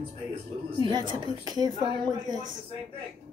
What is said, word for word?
You have to be careful with this.